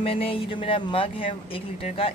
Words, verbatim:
मैंने ये जो मेरा मग है एक लीटर का,